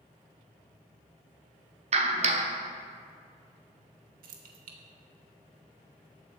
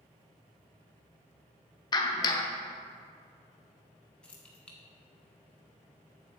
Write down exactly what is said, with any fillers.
(no speech)